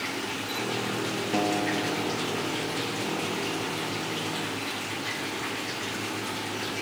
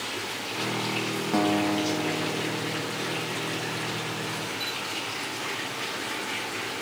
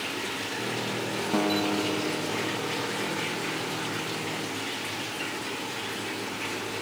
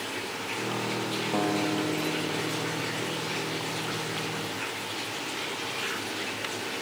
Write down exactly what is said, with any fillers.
(no speech)